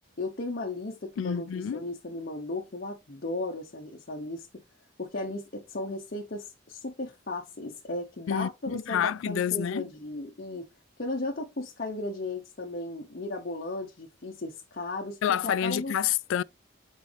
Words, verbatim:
Eu tenho uma lista que uma Uhum. nutricionista me mandou, que eu adoro essa, essa lista, porque a lista, são receitas super fáceis, é, que dá Hum, para você adaptar no rápidas, seu dia a né? dia. E, porque não adianta buscar ingredientes também mirabolantes, difíceis, caros, Sei lá, porque farinha acaba de não. castanha.